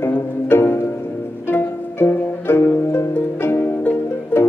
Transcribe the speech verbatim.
(no speech)